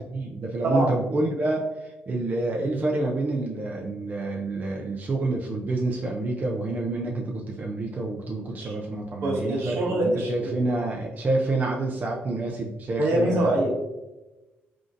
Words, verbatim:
جميل. ده في العموم. طبعا. طب قول لي بقى ال- ايه الفرق ما بين ال ال ال الشغل في البيزنس في امريكا وهنا، بما انك انت كنت في امريكا وبتقول كنت شغال في مطعم، يعني بص ايه الفرق؟ الشغل انت الش... شايف هنا شايف هنا عدد الساعات مناسب؟ شايف هي ميزه هنا؟ وعيب.